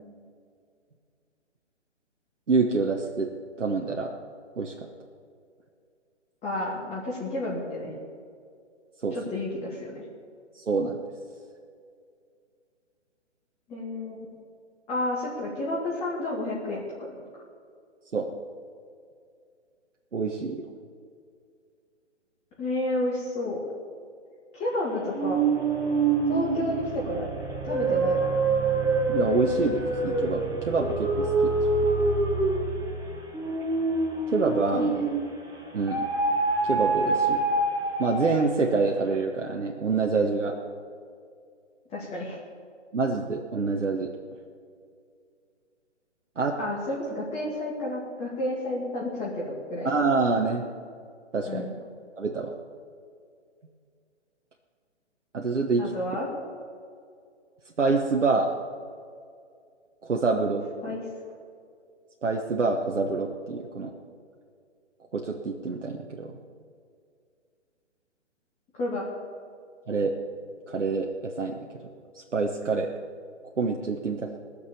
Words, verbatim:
勇気を出して頼んだら美味しかった。ああ、まあ確かにケバブってね、そうそう、ちょっと勇気出すよね。そうなんです。えー、ああ、そっか、ケバブサンドごひゃくえんとかなのか。そう美味しいよ。ねえ、美味しそう。ケバブとか東京に来てから食べてないかな。いや、美味しいですね、ケバブ。ケバブ結構好きでしょ。ケバブは、いいね。うん、ケバブ美味しい。まあ全世界で食べれるからね、同じ味が。確かに。マジで同じ味。あ、あ、それこそ学園祭かな。学園祭で食べたけどぐらい。ああね、確かに、うん、食べたわ。あとちょっと行きたい。あとはスパイスバー小三郎。スパイススパイスバー小三郎っていうこのここちょっと行ってみたいんだけど。これがカレーカレー屋さんやんだけど、スパイスカレー、ここめっちゃ行ってみたい。